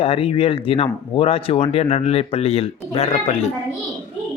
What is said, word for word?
அறிவியல் தினம் ஊராட்சி ஒன்றிய நடுநிலைப்பள்ளியில் பேரப்பள்ளி.